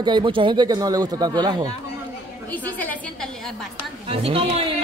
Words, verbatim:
Que hay mucha gente que no le gusta tanto el ajo. Y sí se le siente bastante. Así como